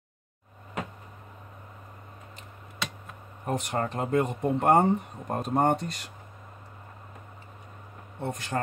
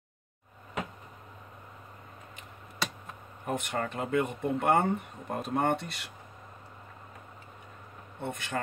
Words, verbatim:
Hoofdschakelaar bilgepomp aan op automatisch. Overschakelen.